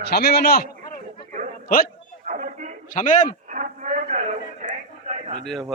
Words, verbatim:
শামিম না শামিম